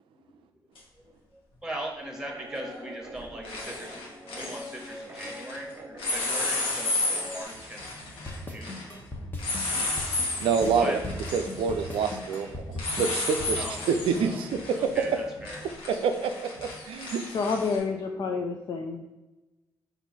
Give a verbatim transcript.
Well, and is that because we just don't like the citrus? We want citrus in January or February instead of March and June? No, a lot of it because Florida's lost their, their citrus trees. Okay, that's fair. Strawberries are probably the same.